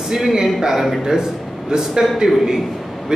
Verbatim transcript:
receiving end parameters respectively